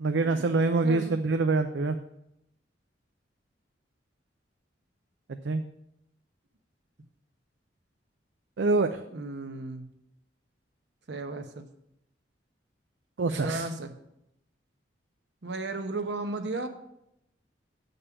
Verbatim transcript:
נגיד נעשה אלוהים מרגיש תביא לבן אדם. ¿Cachai? Pero bueno. Mm, sí, puede ser. Cosas. No sé. ¿Va a llegar un grupo más motivado?